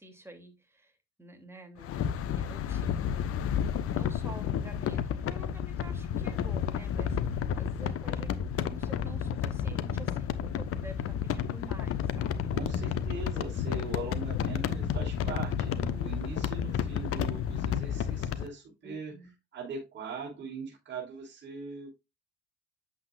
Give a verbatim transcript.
isso aí, né, no, não só o alongamento, o alongamento eu acho que é bom, né, mas às vezes a gente ser tão suficiente assim, o corpo deve estar pedindo mais, sabe? Com certeza, assim, o alongamento ele faz parte, o início e o fim do, dos exercícios é super adequado e indicado você